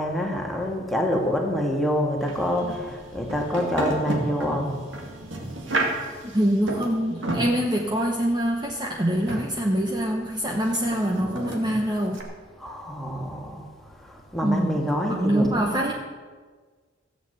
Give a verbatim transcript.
Nó hả chả lụa bánh mì vô, người ta có người ta có cho em mang vô không? Hình như không, em em phải coi xem khách sạn ở đấy là khách sạn mấy sao, khách sạn năm sao là nó không cho mang đâu. Ồ, mà mang mì gói thì nếu mà phát